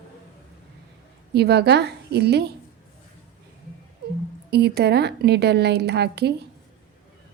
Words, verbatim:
ಇವಾಗ ಇಲ್ಲಿ ಈ ಥರ ನೀಡಲ್ನ ಇಲ್ಲಿ ಹಾಕಿ